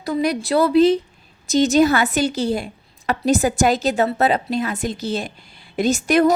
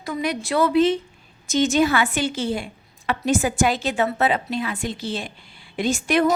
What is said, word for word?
तुमने जो भी चीज़ें हासिल की है अपनी सच्चाई के दम पर अपने हासिल की है, रिश्ते हो